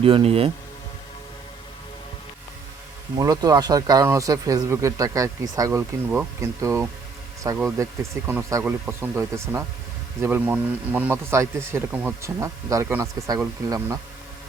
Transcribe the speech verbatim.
Video নিয়ে। মূলত আসার কারণ হচ্ছে ফেসবুকের টাকা একটি ছাগল কিনবো, কিন্তু ছাগল দেখতেছি কোনো ছাগলই পছন্দ হইতেছে না, যেভাবে মন মন মতো চাইতেছি সেরকম হচ্ছে না, যার কারণে আজকে ছাগল কিনলাম না।